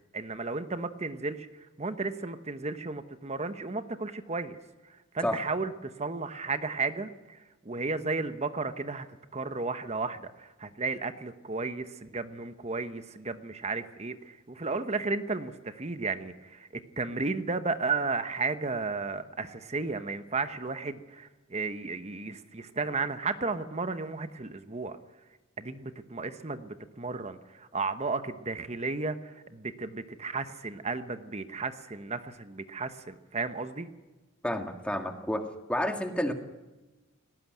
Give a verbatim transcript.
انما لو انت ما بتنزلش، ما هو انت لسه ما بتنزلش وما بتتمرنش وما بتاكلش كويس. فانت صح. حاول تصلح حاجه حاجه، وهي زي البقره كده هتتكر واحده واحده. هتلاقي الاكل كويس، جاب نوم كويس، جاب مش عارف ايه، وفي الاول وفي الاخر انت المستفيد يعني. التمرين ده بقى حاجه اساسيه، ما ينفعش الواحد ي- ي- يس- يستغنى عنها. حتى لو هتتمرن يوم واحد في الاسبوع، اديك بتتم... اسمك بتتمرن، اعضائك الداخليه بت... بتتحسن، قلبك بيتحسن، نفسك بيتحسن. فاهم قصدي؟ فاهمك فاهمك و... وعارف انت اللي